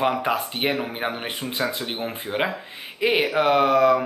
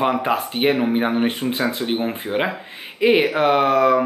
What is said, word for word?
fantastiche, non mi danno nessun senso di gonfiore, e uh,